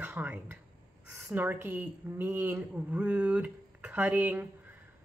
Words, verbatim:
kind, snarky, mean, rude, cutting,